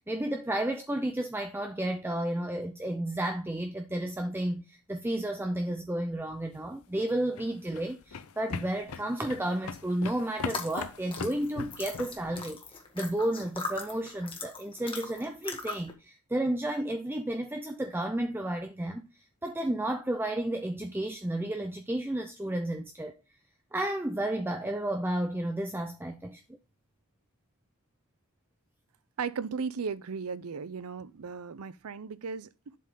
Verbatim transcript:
Maybe the private school teachers might not get, uh, you know, its exact date if there is something, the fees or something is going wrong and all. They will be delayed. But when it comes to the government school, no matter what, they're going to get the salary, the bonus, the promotions, the incentives, and everything. They're enjoying every benefits of the government providing them, but they're not providing the education, the real education to the students instead. I am very ba- about you know this aspect actually. I completely agree, again, you know, uh, my friend, because